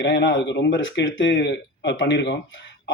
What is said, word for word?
ஏன்னா அதுக்கு ரொம்ப ரிஸ்க் எடுத்து அது பண்ணியிருக்கோம்.